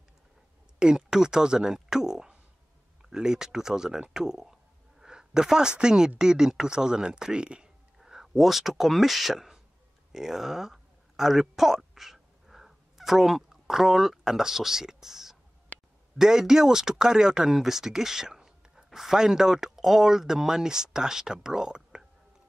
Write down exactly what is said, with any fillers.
in two thousand two, late two thousand two. The first thing he did in two thousand three was to commission yeah, a report from Kroll and Associates. The idea was to carry out an investigation, find out all the money stashed abroad